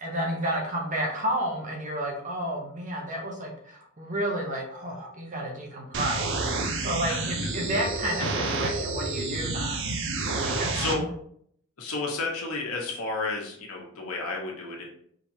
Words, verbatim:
and then you gotta come back home and you're like, oh man, that was like really like, oh, you gotta decompress. So like, if, if that kind of situation, what do you do then? So, so essentially, as far as, you know, the way I would do it, it